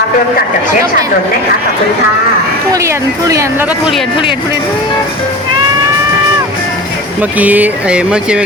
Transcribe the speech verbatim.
เตรียมจัดกับเชฟชานนท์นะคะขอบคุณค่ะทุเรียนทุเรียนแล้วก็ทุเรียนทุเรียนทุเรียนเมื่อกี้ไอ้เมื่อกี้